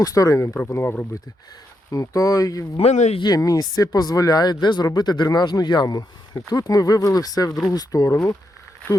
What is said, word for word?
двохстороннім пропонував робити. То в мене є місце, дозволяє, де зробити дренажну яму. Тут ми вивели все в другу сторону.